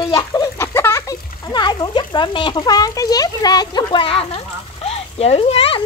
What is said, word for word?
Dạ, anh hai cũng giúp đội mèo phan cái dép ra cho quà nữa. Dữ quá.